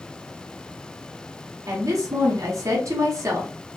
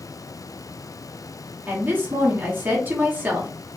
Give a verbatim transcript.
And this morning I said to myself,